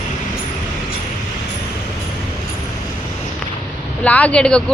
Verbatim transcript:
lock எடுக்க